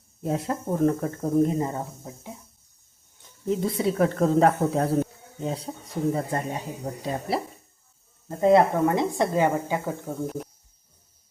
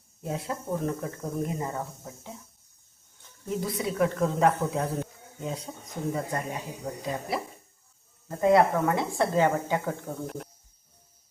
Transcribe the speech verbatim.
या अशा पूर्ण कट करून घेणार आहोत बट्ट्या. मी दुसरी कट करून दाखवते अजून. या अशा सुंदर झाल्या आहेत बट्ट्या आपल्या. आता याप्रमाणे सगळ्या बट्ट्या कट करून घ्या.